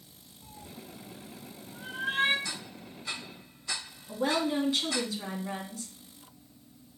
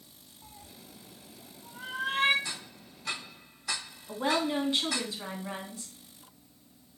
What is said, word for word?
A well-known children's rhyme runs,